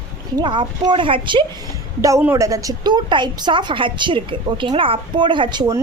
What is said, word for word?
ஓகேங்களா. அப்போட ஹச்சு டவுனோட ஹச்சு two types of H இருக்குது. ஓகேங்களா. அப்போட ஹச் ஒன்று